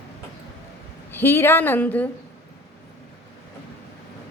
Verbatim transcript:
Hiranand,